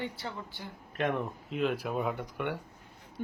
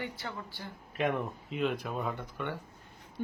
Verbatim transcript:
ইচ্ছা করছে। কেন, কি হয়েছে আবার হঠাৎ করে?